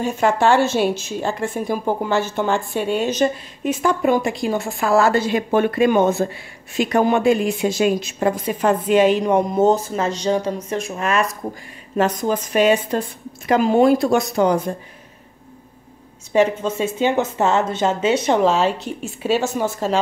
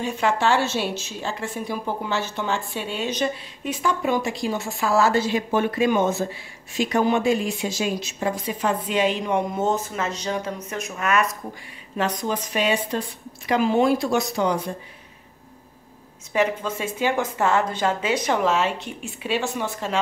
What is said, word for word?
refratário, gente, acrescentei um pouco mais de tomate cereja e está pronta aqui nossa salada de repolho cremosa. Fica uma delícia, gente, para você fazer aí no almoço, na janta, no seu churrasco, nas suas festas. Fica muito gostosa. Espero que vocês tenham gostado. Já deixa o like, inscreva-se no nosso canal.